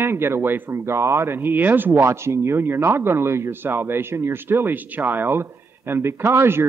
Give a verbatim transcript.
can't get away from God, and He is watching you, and you're not going to lose your salvation. You're still His child, and because you're